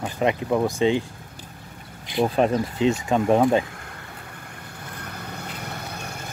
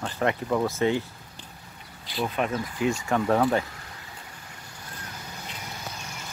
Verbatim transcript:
Mostrar aqui pra vocês. Estou fazendo física andando aí.